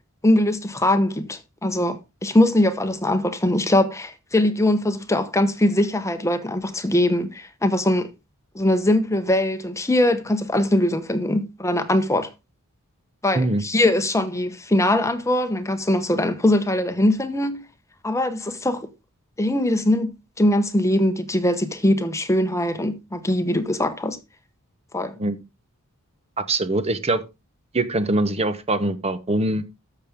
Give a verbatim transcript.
ungelöste Fragen gibt. Also ich muss nicht auf alles eine Antwort finden. Ich glaube, Religion versucht ja auch ganz viel Sicherheit Leuten einfach zu geben. Einfach so, ein, so eine simple Welt. Und hier, du kannst auf alles eine Lösung finden oder eine Antwort. Weil Mhm. hier ist schon die finale Antwort und dann kannst du noch so deine Puzzleteile dahin finden. Aber das ist doch irgendwie, das nimmt dem ganzen Leben die Diversität und Schönheit und Magie, wie du gesagt hast. Voll. Mhm. Absolut. Ich glaube, hier könnte man sich auch fragen, warum